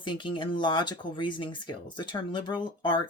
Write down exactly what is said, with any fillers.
thinking and logical reasoning skills. The term liberal arts